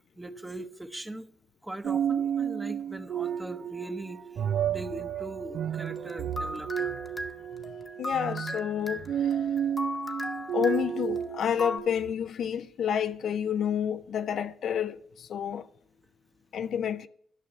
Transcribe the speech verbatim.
literary fiction quite often. I like when author really dig into character development. Yeah, so oh, me too. I love when you feel like uh, you know the character so intimately.